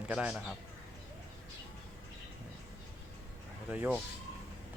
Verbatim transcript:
ก็ได้นะครับจะโยก